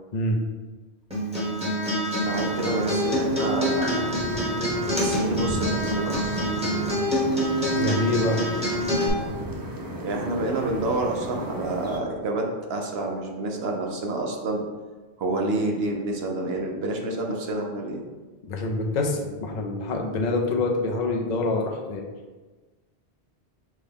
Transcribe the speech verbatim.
음. يعني ايه بقى؟ يعني احنا بقينا بندور اصلا على اجابات اسرع، مش بنسال نفسنا اصلا هو ليه ليه بنسال، يعني بلاش نسال نفسنا احنا ليه. عشان بنكسل، ما احنا بنح- البني ادم طول الوقت بيحاول يدور على راحته يعني.